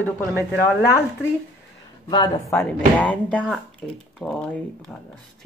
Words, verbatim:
Dopo lo metterò all'altri, vado a fare merenda e poi vado a